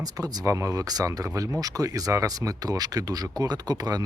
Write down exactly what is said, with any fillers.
Транспорт, з вами Олександр Вельмошко, і зараз ми трошки дуже коротко проаналізуємо